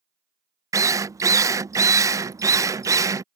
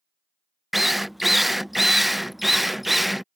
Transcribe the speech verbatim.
(no speech)